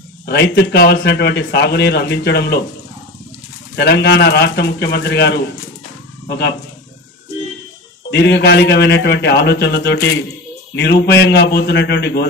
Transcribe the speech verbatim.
రైతుకు కావాల్సినటువంటి సాగునీరు అందించడంలో తెలంగాణ రాష్ట్ర ముఖ్యమంత్రి గారు ఒక దీర్ఘకాలికమైనటువంటి ఆలోచనలతోటి నిరుపయోగంగా పోతున్నటువంటి